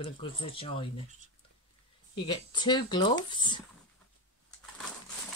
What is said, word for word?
The goods are shiny. You get two gloves.